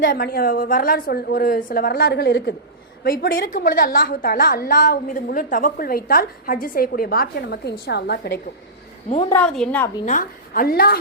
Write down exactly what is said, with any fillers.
இந்த மணி வரலாறு சொல் ஒரு சில வரலாறுகள் இருக்குது. இப்போ இப்படி இருக்கும் பொழுது அல்லாஹு தாலா அல்லாஹ் மீது முழு தவக்குள் வைத்தால் ஹஜ் செய்யக்கூடிய பாக்கியம் நமக்கு இன்ஷா அல்லாஹ் கிடைக்கும். மூன்றாவது என்ன அப்படின்னா, அல்லாஹ்